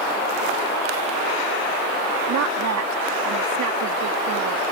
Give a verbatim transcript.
Not that, and the snap was big.